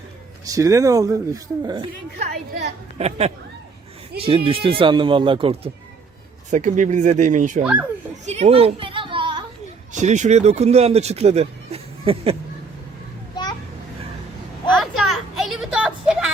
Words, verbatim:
Şirin'e ne oldu? Düştü mü? Şirin kaydı. Şirin düştün sandım vallahi, korktum. Sakın birbirinize değmeyin şu anda. Şirin Oo. bak merhaba. Şirin şuraya dokunduğu anda çıtladı. Gel. Arka elimi tut Şirin.